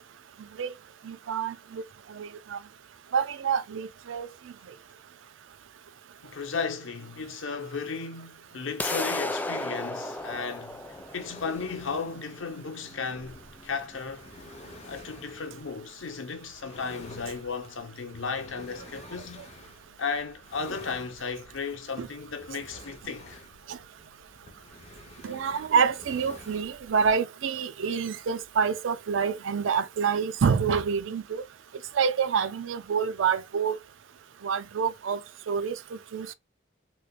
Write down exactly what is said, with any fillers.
brick you can't look away from, but in a literacy way. Precisely. It's a very literary experience, and it's funny how different books can cater uh, to different moods, isn't it? Sometimes I want something light and escapist, and other times I crave something that makes me think. Absolutely. Variety is the spice of life and that applies to reading too. It's like a having a whole wardrobe, wardrobe of stories to choose.